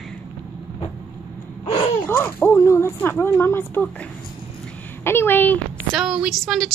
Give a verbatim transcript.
Oh no, let's not ruin Mama's book. Anyway, so we just wanted to